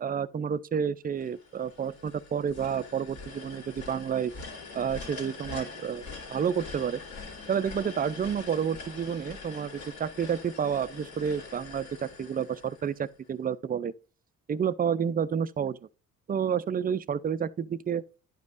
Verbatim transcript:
আহ, তোমার হচ্ছে সে আহ, পড়াশোনাটা করে বা পরবর্তী জীবনে যদি বাংলায় আহ, সে যদি তোমার আহ, ভালো করতে পারে, তাহলে দেখবা যে তার জন্য পরবর্তী জীবনে তোমার এই যে চাকরি টাকরি পাওয়া, বিশেষ করে বাংলার যে চাকরিগুলো বা সরকারি চাকরি যেগুলোকে বলে, এগুলো পাওয়া কিন্তু তার জন্য সহজ হবে। তো আসলে যদি সরকারি চাকরির দিকে